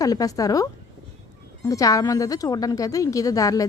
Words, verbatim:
కలిపేస్తారు. ఇంకా చాలామంది అయితే చూడడానికి అయితే ఇంక ఇదే దారి లేదు.